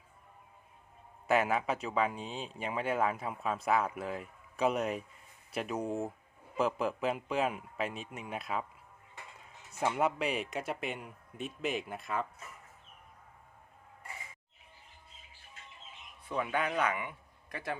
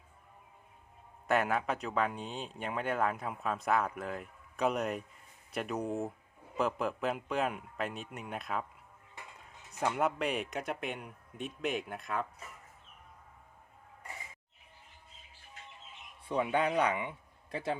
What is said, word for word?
แต่ณปัจจุบันนี้ยังไม่ได้ล้างทำความสะอาดเลยก็เลยจะดูเปิดเปิดเปื้อนเปื้อนไปนิดนึงนะครับสำหรับเบรกก็จะเป็นดิสเบรกนะครับส่วนด้านหลังก็จะ